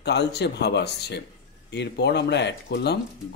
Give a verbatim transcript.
কালচে ভাব আসছে। এরপর আমরা অ্যাড করলাম